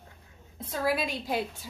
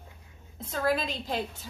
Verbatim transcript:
Serenity picked